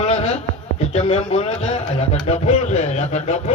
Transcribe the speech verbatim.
કે તમે એમ બોલે છે એટલે ડફોળ છે ડફોળ